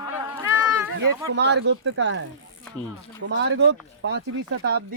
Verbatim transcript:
ये कुमारगुप्त का है। कुमारगुप्त पांचवी शताब्दी